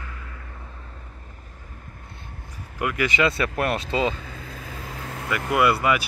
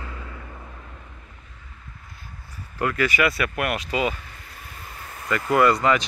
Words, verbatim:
Только сейчас я понял, что такое значит